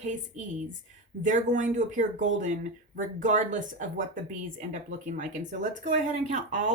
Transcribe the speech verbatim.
case E's, they're going to appear golden regardless of what the B's end up looking like. And so let's go ahead and count all